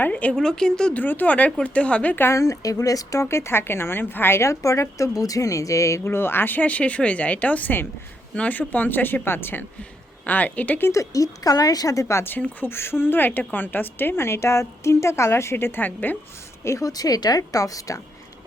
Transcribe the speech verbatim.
আর এগুলো কিন্তু দ্রুত অর্ডার করতে হবে, কারণ এগুলো স্টকে থাকে না। মানে ভাইরাল প্রোডাক্ট তো বুঝেনি যে এগুলো আসে আর শেষ হয়ে যায়। এটাও সেম নয়শো পঞ্চাশে পাচ্ছেন। আর এটা কিন্তু ইট কালারের সাথে পাচ্ছেন, খুব সুন্দর একটা কন্ট্রাস্টে। মানে এটা তিনটা কালার শেডে থাকবে। এই হচ্ছে এটার টপসটা,